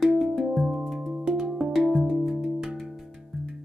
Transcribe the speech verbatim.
(no speech)